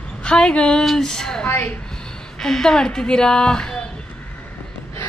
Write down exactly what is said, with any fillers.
Hi girls. Hi. ಎಂತ ಮಾಡ್ತಿದ್ದೀರಾ?